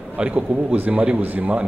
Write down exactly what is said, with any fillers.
ariko kuba ubuzima ari buzima